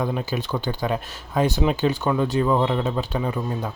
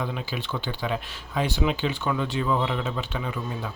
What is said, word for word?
ಅದನ್ನು ಕೇಳಿಸ್ಕೊತಿರ್ತಾರೆ. ಆ ಹೆಸರನ್ನ ಕೇಳಿಸ್ಕೊಂಡು ಜೀವ ಹೊರಗಡೆ ಬರ್ತಾನೆ ರೂಮಿಂದ.